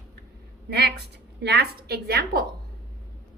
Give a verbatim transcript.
Next, last example.